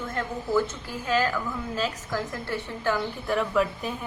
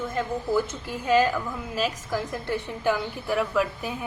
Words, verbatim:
जो है वो हो चुकी है। अब हम नेक्स्ट कंसंट्रेशन टर्म की तरफ बढ़ते हैं।